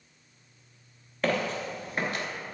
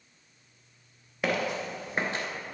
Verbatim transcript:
(no speech)